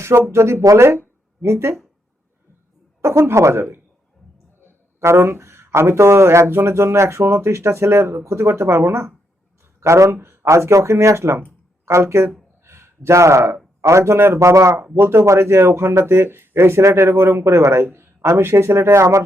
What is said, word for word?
দর্শক যদি বলে নিতে তখন ভাবা যাবে, কারণ আমি তো একজনের জন্য একশো উনত্রিশটা ছেলের ক্ষতি করতে পারবো না। কারণ আজকে ওকে নিয়ে আসলাম, কালকে যা আরেকজনের বাবা বলতেও পারে যে ওখানটাতে এই ছেলেটা এরকম করে বেড়াই, আমি সেই ছেলেটাই আমার